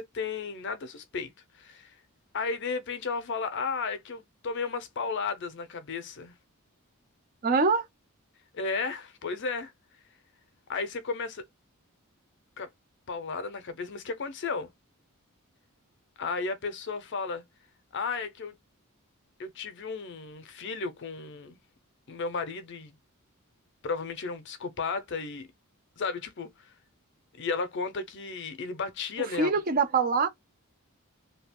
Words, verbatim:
tem nada suspeito. Aí de repente ela fala, ah, é que eu tomei umas pauladas na cabeça. Hã? É, pois é. Aí você começa... Paulada na cabeça, mas o que aconteceu? Aí a pessoa fala, ah, é que eu, eu tive um filho com o meu marido e provavelmente ele é um psicopata e, sabe, tipo, e ela conta que ele batia nela. O filho que dá paulada?